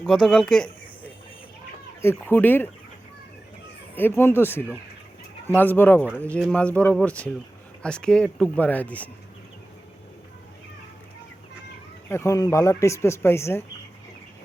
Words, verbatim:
গতকালকে এই খুঁড়ির এই পর্যন্ত ছিল মাছ বরাবর, এই যে মাছ বরাবর ছিল, আজকে টুক বাড়ায় দিছে। এখন ভালো একটা স্পেস পাইছে।